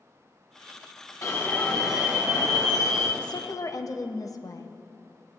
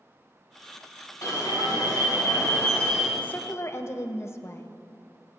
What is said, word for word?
Circular ended in this way.